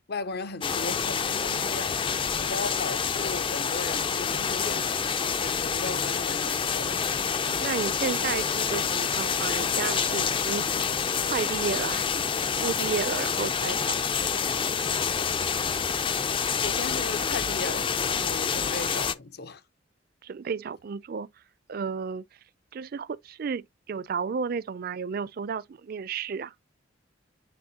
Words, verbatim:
外国人很多，比较少是很多人是那你现在这个情况的话，人家是已经快毕业了，快毕业了，然后才我现在是快毕业了，准备找工作，准备找工作，呃，就是会是有着落那种吗？有没有收到什么面试啊？